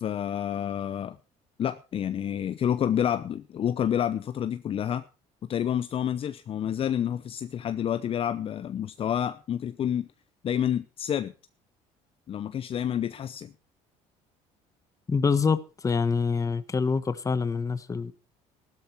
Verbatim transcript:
ف لأ، يعني كيل ووكر بيلعب ووكر بيلعب الفترة دي كلها وتقريبا مستواه ما نزلش، هو ما زال ان هو في السيتي لحد دلوقتي بيلعب مستواه ممكن يكون دايما ثابت لو ما كانش دايما بيتحسن. بالظبط، يعني كال ووكر فعلا من الناس